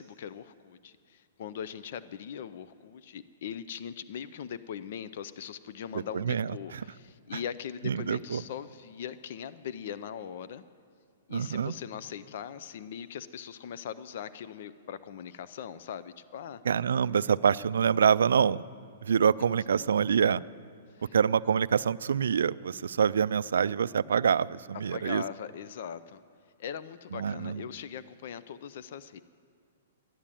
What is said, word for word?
Facebook era o Orkut. Quando a gente abria o Orkut, ele tinha meio que um depoimento, as pessoas podiam mandar depoimento. um repô. E aquele depoimento só via quem abria na hora. E uhum. se você não aceitasse, meio que as pessoas começaram a usar aquilo meio para comunicação, sabe? Tipo, ah... Caramba, essa parte eu não lembrava, não. Virou a comunicação ali, é... Porque era uma comunicação que sumia. Você só via a mensagem e você apagava. Sumia, apagava, era isso? Exato. Era muito bacana. Ah, eu cheguei a acompanhar todas essas redes.